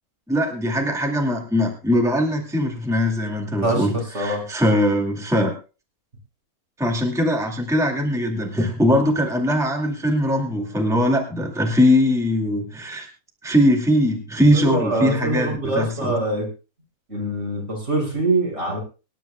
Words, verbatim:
لا دي حاجة حاجة ما ما, ما بقالنا كتير ما شفناهاش زي ما انت بتقول. خلاص اه. ف ف فعشان كده عشان كده عجبني جدا. وبرضه كان قبلها عامل فيلم رامبو، فاللي هو لا ده, ده في في في في شغل، في فيلم فيلم حاجات رعب ده يا بتحصل. اسطى، التصوير فيه عالمي.